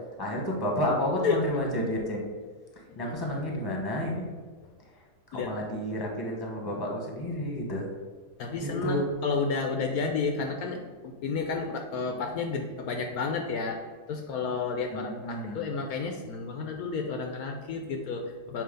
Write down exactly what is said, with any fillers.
Akhirnya tuh bapak aku aku cuma terima aja dia cek. Nah aku senangnya di mana ini? Kok malah dirakitin sama bapakku sendiri gitu. Tapi senang kalau udah udah jadi, karena kan ini kan uh, partnya banyak banget ya. Terus kalau lihat orang kerakit itu emang kayaknya seneng banget, aduh lihat orang kerakit gitu.